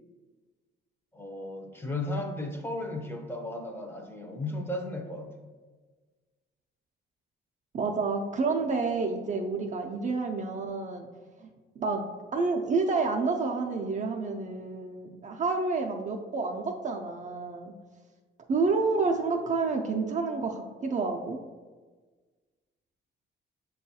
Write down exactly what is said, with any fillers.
어, 주변 사람들이 처음에는 귀엽다고 하다가 나중에 엄청 짜증낼 것 같아. 맞아. 그런데 이제 우리가 일을 하면 막 안, 의자에 앉아서 하는 일을 하면은 하루에 막 몇 보 안 걷잖아. 그런 걸 생각하면 괜찮은 것 같기도 하고.